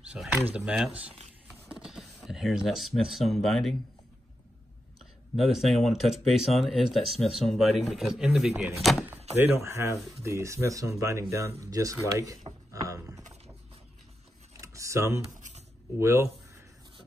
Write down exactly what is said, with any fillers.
So here's the mounts, and here's that Smithsonian binding. Another thing I want to touch base on is that Smithsonian binding, because in the beginning, they don't have the Smithsonian binding done just like um, some will.